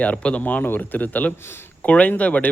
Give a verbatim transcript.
அற்புதமான ஒரு திருத்தலம். குழைந்த வடிவ